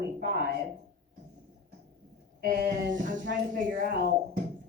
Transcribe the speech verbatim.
twenty-five. And I'm trying to figure out